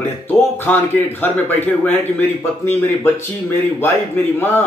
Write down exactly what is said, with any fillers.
बड़े तोप खान के घर में बैठे हुए हैं कि मेरी पत्नी, मेरी बच्ची, मेरी वाइफ, मेरी माँ